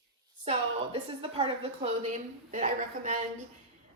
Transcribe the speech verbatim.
So this is the part of the clothing that I recommend.